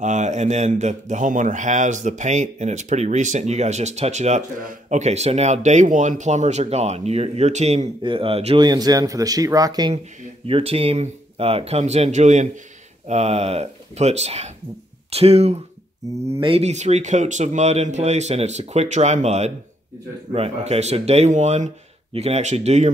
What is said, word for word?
Uh, and then the, the homeowner has the paint and it's pretty recent and you guys just touch it up. Touch it up. Okay, so now day one, plumbers are gone. Your, your team, uh, Julian's in for the sheetrocking. Yeah. Your team uh, comes in. Julian uh, puts two, maybe three coats of mud in place, yeah. and it's a quick dry mud. Right, okay, so day one, you can actually do your